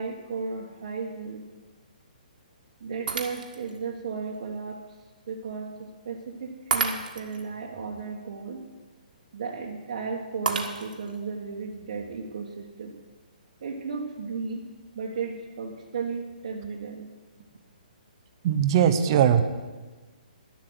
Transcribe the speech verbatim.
for high health. Their trust in the soil collapsed because the specific trees they rely on are gone. The entire forest becomes a living dead ecosystem. It looks bleak, but it's functionally terminal. Yes, sure.